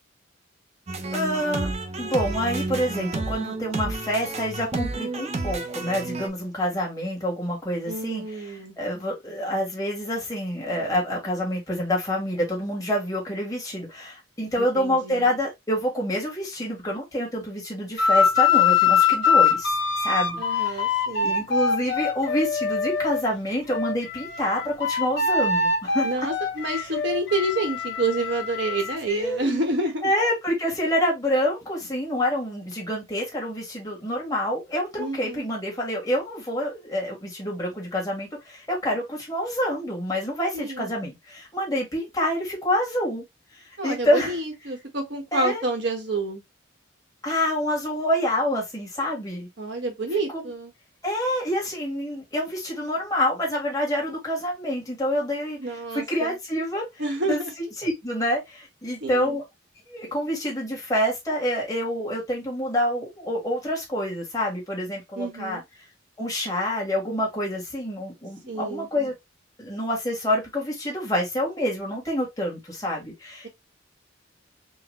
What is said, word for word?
Hã, bom, aí, por exemplo, quando tem uma festa, aí já complica um pouco, né, digamos um casamento, alguma coisa assim, Hum. eh, vo às vezes, assim, eh, a a casamento, por exemplo, da família, todo mundo já viu aquele vestido. Então eu dou uma Entendi. alterada eu vou com o mesmo vestido, porque eu não tenho tanto vestido de festa não, eu tenho acho que dois, sabe. Aham, sim. Inclusive o vestido de casamento eu mandei pintar pra continuar usando. Nossa, mas super inteligente, inclusive eu adorei a ideia. Sim, é, porque, assim, ele era branco, assim, não era um gigantesco, era um vestido normal, eu troquei e Uhum. mandei, falei: "Eu não vou, eh, o vestido branco de casamento, eu quero continuar usando, mas não vai ser de Sim. casamento". Mandei pintar, ele ficou azul. Olha, Então bonito. Ficou com qual É. tom de azul? Ah, um azul royal, assim, sabe. Olha, Ficou bonito. é, e assim, é um vestido normal, mas na verdade era o do casamento, então eu dei fui Nossa. criativa nesse sentido, né. Sim. Então, com vestido de festa, eh, eu eu tento mudar o o outras coisas, sabe. Por exemplo, Uhum. colocar um xale, alguma coisa assim, um um alguma Sim. coisa no acessório, porque o vestido vai ser o mesmo, eu não tenho tanto, sabe.